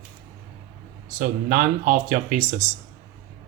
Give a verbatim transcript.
So none of your business.